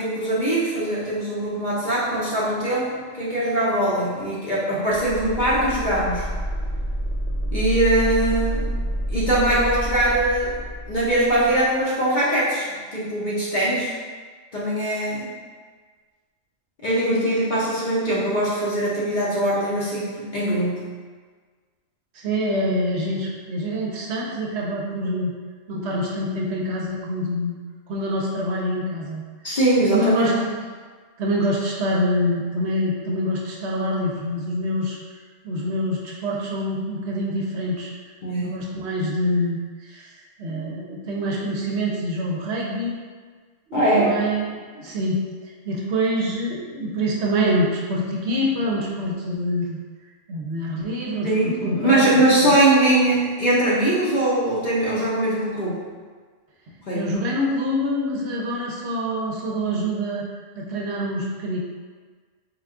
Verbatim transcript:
com os amigos, temos um grupo no WhatsApp, quando está bom tempo, quem quer jogar vôlei? E aparecemos no parque e jogamos. E, e também vamos jogar na mesma rede, mas com raquetes, tipo o beach tennis. Também é, é divertido e passa-se bem o tempo. Eu gosto de fazer atividades ao ar livre assim, em grupo. Sim, é, é giro. É giro, é interessante e acaba por não estarmos tanto tempo em casa quando, quando o nosso trabalho é em casa. Sim, Também exatamente. gosto, também gosto de estar, eh, também, também gosto de estar ao ar livre, mas os meus, os meus desportos são um bocadinho diferentes. Eu É. gosto mais de, eh, tenho mais conhecimentos e jogo rugby Ah, e é? também, sim, e depois, eh, por isso também é um desporto de equipa, um desporto de, de ar livre, um desporto Sim. com Mas, mas só praia. em, em- entre amigos ou, ou, tem, ou joga mesmo no clube? Eu Rugby. joguei num clube, mas agora só, só dou ajuda a treinar uns pequeninos.